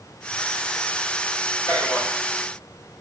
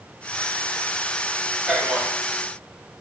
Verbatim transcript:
Second one.